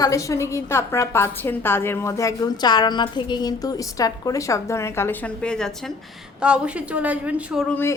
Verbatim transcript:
কালেকশনই কিন্তু আপনারা পাচ্ছেন তাজের মধ্যে, একদম চার আনা থেকে কিন্তু স্টার্ট করে সব ধরনের কালেকশন পেয়ে যাচ্ছেন। তো অবশ্যই চলে আসবেন শোরুমে